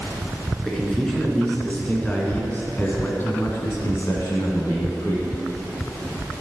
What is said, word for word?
The confusion of these distinct ideas has led to much misconception of the name Crete.